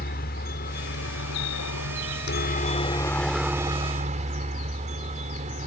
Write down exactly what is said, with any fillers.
(no speech)